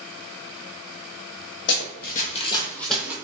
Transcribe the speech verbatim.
(no speech)